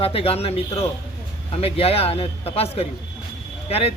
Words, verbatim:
સાથે ગામના મિત્રો અમે ગયા અને તપાસ કર્યું ત્યારે